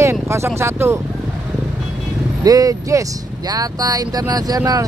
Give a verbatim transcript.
nol satu D J S Jata Internasional